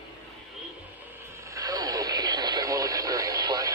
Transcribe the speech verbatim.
Some locations then will experience flash